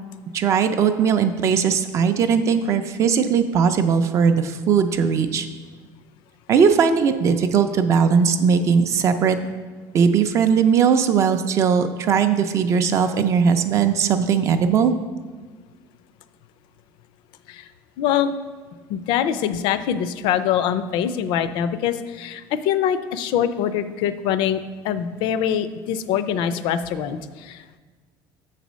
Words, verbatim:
dried oatmeal in places I didn't think were physically possible for the food to reach. Are you finding it difficult to balance making separate baby friendly meals while still trying to feed yourself and your husband something edible? Well, that is exactly the struggle I'm facing right now because I feel like a short order cook running a very disorganized restaurant.